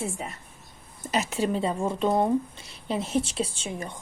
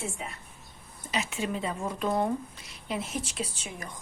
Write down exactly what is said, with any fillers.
Sizdə. Ətrimi də vurdum. Yəni heç kəs üçün yox.